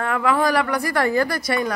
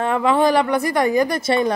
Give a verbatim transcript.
Abajo de la placita, y es de Sheila.